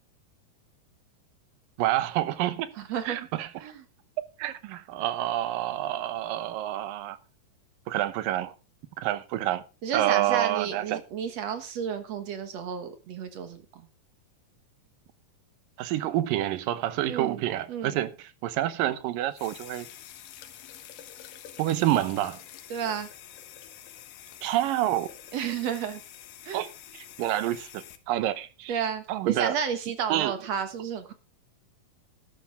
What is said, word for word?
Wow.呃，不可能，不可能，不可能，不可能。你就想象呃，等一下，你你你想要私人空间的时候，你会做什么？它是一个物品啊，你说它是一个物品啊，而嗯嗯，且我想要私人空间的时候，我就会不会是门吧？对啊，靠！哦，原来如此。好的，对啊，你想好的，象你洗澡没有嗯，它，是不是很困？